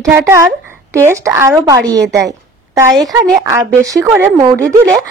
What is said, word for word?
পিঠাটার test আরো বাড়িয়ে দেয়। তাই এখানে আর বেশি করে মৌরি দিলে